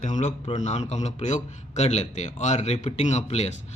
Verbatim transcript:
हम लोग प्रोनाउन का हम लोग प्रयोग कर लेते हैं। और रिपीटिंग अ प्लेस,